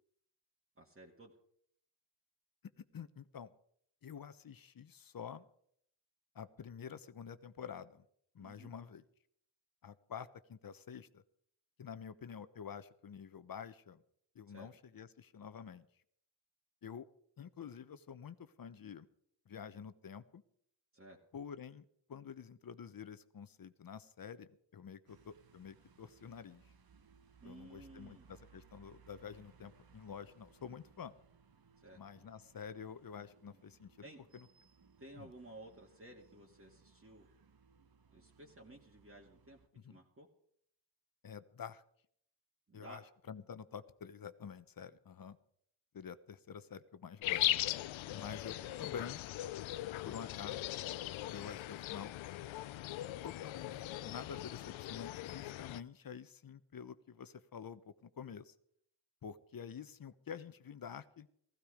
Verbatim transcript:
A série toda? Então, eu assisti só a primeira, a segunda e a temporada, mais de Uhum. uma vez. A quarta, a quinta e a sexta, que na minha opinião, eu acho que o nível baixa, eu não Certo. cheguei a assistir novamente. Eu, inclusive, eu sou muito fã de viagem no tempo, Certo. porém, quando eles introduziram esse conceito na série, eu meio que eu to eu meio que torci o nariz. Eu não gostei muito Hum. dessa questão do da viagem no tempo em Lost não. Sou muito fã, Certo. mas na série eu eu acho que não fez sentido, porque Tem no fi tem hum. alguma outra série que você assistiu, especialmente de viagem no tempo, que te Uhum. marcou? É Dark. Eu acho que Dark? pra mim tá no top três, exatamente, série. Aham. Seria a terceira série que eu mais gosto. Mas eu também, por um acaso, eu achei o final totalmente nada a ver, decepcionante, justamente, aí sim, pelo que você falou um pouco no começo. Porque aí sim, o que a gente viu em Dark